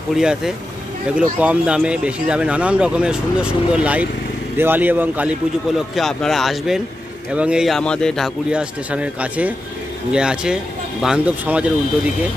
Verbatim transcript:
পুরিয়াতে এগুলো কম দামে বেশি দামে নানান রকমের সুন্দর সুন্দর লাইট দিওয়ালি এবং কালী পুজো উপলক্ষে আপনারা আসবেন এবং এই আমাদের ঢাকুরিয়া স্টেশনের কাছে যে আছে বান্ধব সমাজের উল্টো দিকে